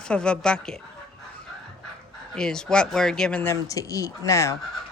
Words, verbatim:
of a bucket is what we're giving them to eat now.